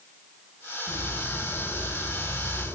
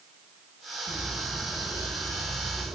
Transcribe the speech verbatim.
(no speech)